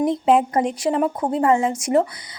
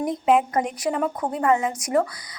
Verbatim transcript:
Unique bag collection আমার খুবই ভালো লাগছিল।